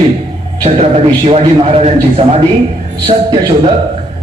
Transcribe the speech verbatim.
छत्रपती शिवाजी महाराजांची समाधी सत्यशोधक